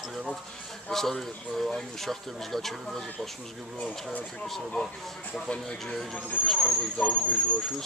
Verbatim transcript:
მთლიანად. ეს არის ამ შახტების გაჩერებაზე პასუხისმგებლობა მთლიანად ეკისრება კომპანია ჯი აი ჯი ჯგუფის პრეზიდენტ დავით ბეჟუაშვილს.